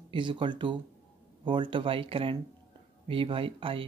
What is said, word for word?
is equal to volt by current V by I.